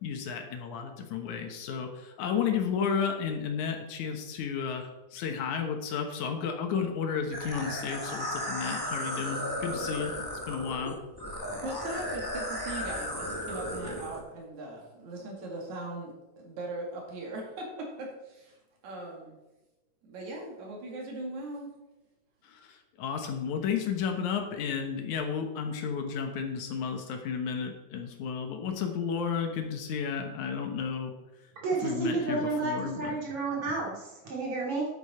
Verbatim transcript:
use that in a lot of different ways. So I want to give Laura and Annette a chance to uh, say hi. What's up? So I'll go. I'll go in order as you came on the stage. So what's up, Annette? How are you doing? Good to see you. It's been a while. What's up? It's good to see you guys. I just came up and out and uh, listen to the sound better up here. um, but yeah, I hope you guys are doing well. Awesome. Well, thanks for jumping up, and yeah, we'll, I'm sure we'll jump into some other stuff here in a minute as well. But what's up, Laura? Good to see you. I don't know Good if to we've see met you here from before. Left to start your own house. Can you hear me?